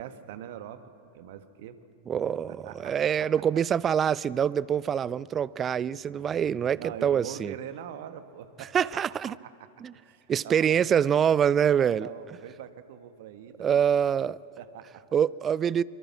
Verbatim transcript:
Tá na Europa, quer mais o quê? Pô, é, não começa a falar assim, não, que depois eu falar, vamos trocar aí, você não vai, não é que é Não, eu tão vou assim. querer na hora, pô. Não, Experiências novas, né, velho? não, vem pra cá que eu vou pra aí, tá bom? Ah, ô, ô, menino.